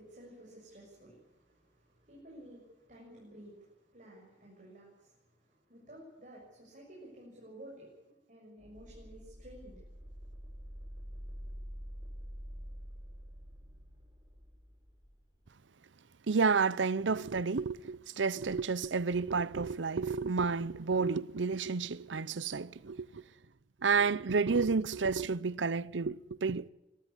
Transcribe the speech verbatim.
itself is stressful. People need time to breathe, plan, and relax. Without that, society becomes robotic and emotionally strained. Yeah, at the end of the day, stress touches every part of life mind, body, relationship, and society. And reducing stress should be collective,